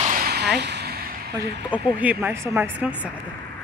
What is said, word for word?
Ai, hoje eu corri mais, tô mais cansada.